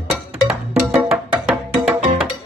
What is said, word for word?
(no speech)